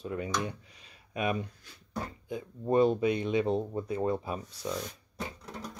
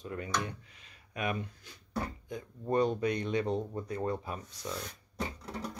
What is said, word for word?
sort of angle, um, it will be level with the oil pump, so